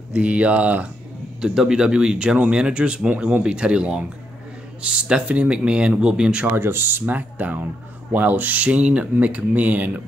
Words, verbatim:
the uh, the W W E general managers won't it won't be Teddy Long. Stephanie McMahon will be in charge of SmackDown, while Shane McMahon